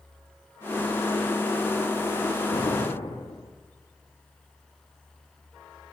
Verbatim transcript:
(no speech)